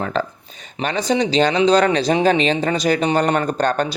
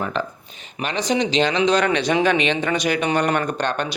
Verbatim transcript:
అనమాట. మనసుని ధ్యానం ద్వారా నిజంగా నియంత్రణ చేయడం వల్ల మనకు ప్రపంచ